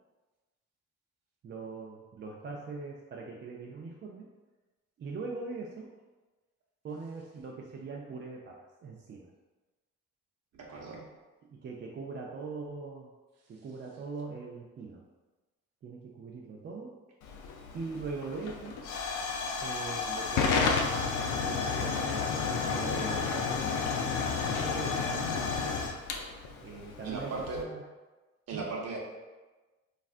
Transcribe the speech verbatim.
lo- los bases para que quede bien uniforme, y luego de eso pones lo que sería el puré de papas encima, ¿De acuerdo? y que, que cubra todo, que cubra todo el pino. Tiene que cubrirlo todo, y luego de eso eh, le pones eh, En la también parte, corta, en la sí, parte